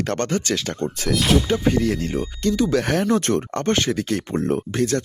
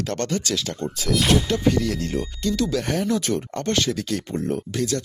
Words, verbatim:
বাঁধার চেষ্টা করছে। চোখটা ফিরিয়ে নিল, কিন্তু বেহায়া নজর আবার সেদিকেই পড়ল। ভেজা